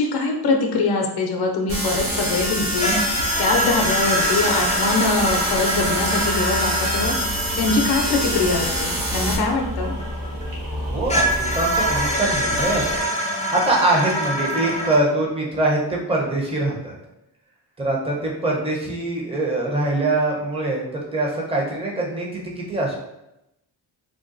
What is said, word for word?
ची काय प्रतिक्रिया असते जेव्हा तुम्ही परत सगळे तुमचे त्याच धाब्यावरती आठवण अ, परत जगण्यासाठी जेव्हा जाता तेव्हा त्यांची काय प्रतिक्रिया असते? त्यांना काय वाटतं? हो, आजकालच्या घरचा निर्णय असतो. आता आहेत म्हणजे एक अ, दोन मित्र आहेत ते परदेशी राहतात. तर आता ते परदेशी अ, राहिल्यामुळे तर ते असं काहीतरी नाही का नीती किती असतो.